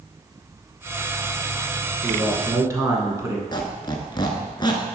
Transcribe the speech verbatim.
He lost no time in putting